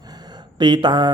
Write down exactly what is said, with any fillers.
ตีตา